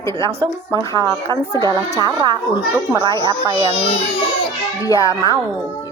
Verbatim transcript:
langsung menghalalkan segala cara untuk meraih apa yang dia mau.